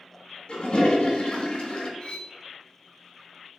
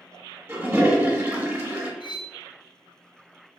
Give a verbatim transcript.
(no speech)